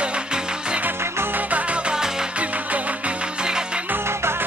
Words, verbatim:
(no speech)